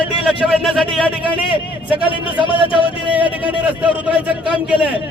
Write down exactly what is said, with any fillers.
लक्ष वेधण्यासाठी या ठिकाणी सकल हिंदू समाजाच्या वतीने या ठिकाणी रस्त्यावर उतरायचं काम केलंय।